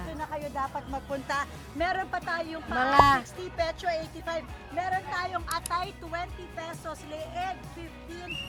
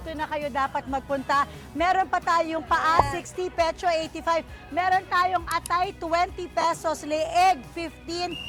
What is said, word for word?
Ito na kayo dapat magpunta. Meron pa tayong paa sixty, pecho eighty-five. Meron tayong atay twenty pesos, leeg fifteen.